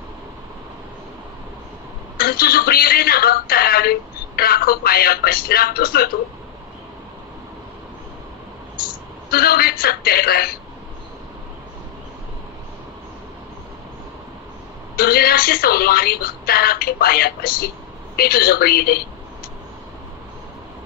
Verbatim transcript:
आणि तुझं प्रिय रे ना भक्त आले राखो पायापाशी, राखतोस ना तू, तुझं व्रीत सत्याग्रह. दुर्जनाशी संवारी भक्ता राखे पायापाशी, हे तुझं प्रिय रे.